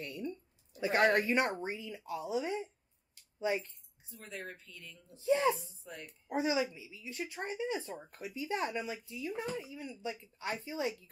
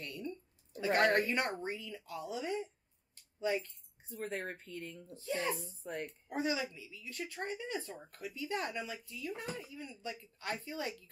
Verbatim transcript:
Like, right. are, are you not reading all of it? Like, because were they repeating yes. things? Like, or they're like, maybe you should try this, or it could be that. And I'm like, do you not even, like, I feel like you